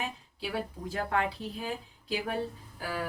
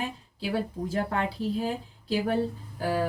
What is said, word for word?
केवल पूजा पाठ ही है, केवल